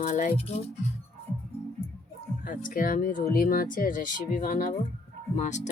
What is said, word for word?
আলাইকুম। আজকে আমি রুলি মাছের রেসিপি বানাবো। মাছটা